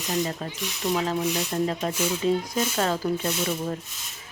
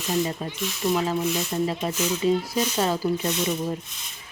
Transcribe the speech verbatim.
संध्याकाळचं. तुम्हाला म्हणलं संध्याकाळचं रुटीन शेअर करावं तुमच्याबरोबर.